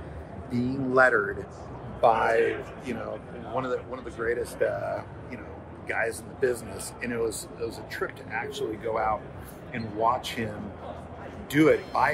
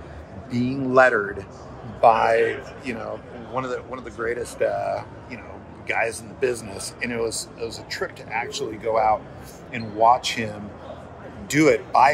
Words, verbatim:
being lettered by, you know, one of the one of the greatest, uh, you know, guys in the business, and it was it was a trip to actually go out and watch him do it by